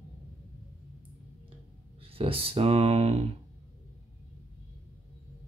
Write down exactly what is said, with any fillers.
Estação.